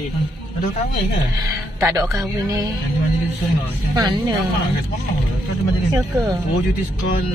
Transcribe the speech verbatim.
Ada kahwin ke? Tak ada kahwin ni. Mana? Ya ke? Oh, cuti sekolah.